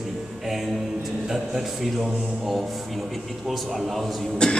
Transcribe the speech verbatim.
And that, that freedom of, you know, it, it also allows you